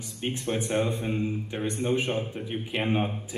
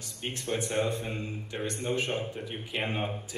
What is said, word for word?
speaks for itself, and there is no shot that you cannot take.